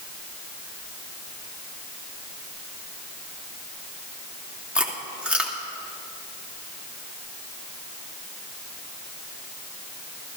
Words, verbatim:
(no speech)